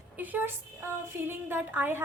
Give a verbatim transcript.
If you're uh, feeling that I